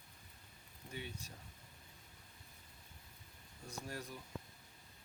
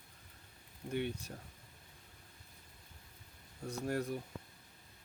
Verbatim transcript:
Дивіться, знизу